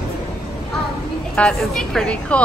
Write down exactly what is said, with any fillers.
Um, that is pretty cool.